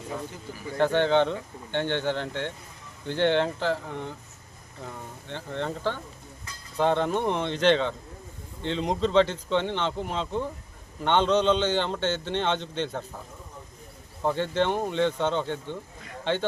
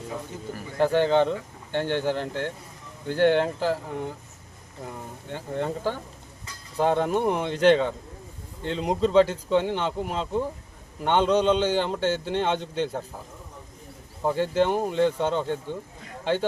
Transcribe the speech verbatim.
SI గారు ఏం చేశారంటే విజయ్ వెంకట వెంకట సారను విజయ్ గారు వీళ్ళు ముగ్గురు పట్టించుకొని నాకు మాకు నాలుగు రోజులలో అమ్మట ఎద్దుని ఆజుకు తెలిసారు సార్. ఒక ఎద్దు ఏమో లేదు సార్, ఒక ఎద్దు అయితే